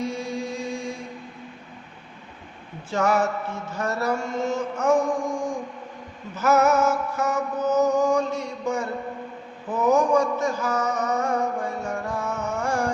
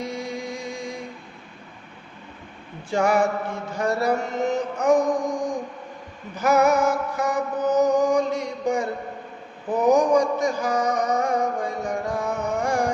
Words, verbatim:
जाति धर्म औ भाखा बोली बर होवत हावै लड़ाई।